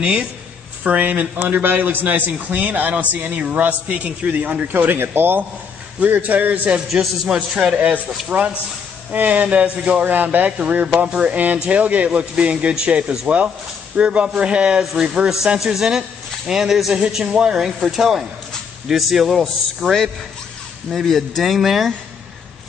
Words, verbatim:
Underneath, frame and underbody looks nice and clean. I don't see any rust peeking through the undercoating at all. Rear tires have just as much tread as the fronts. And as we go around back, the rear bumper and tailgate look to be in good shape as well. Rear bumper has reverse sensors in it, and there's a hitch and wiring for towing. You do see a little scrape, maybe a ding there.